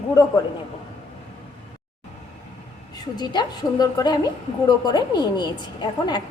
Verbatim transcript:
গুঁড়ো করে নেব। সুজিটা সুন্দর করে আমি গুঁড়ো করে নিয়ে নিয়েছি। এখন এক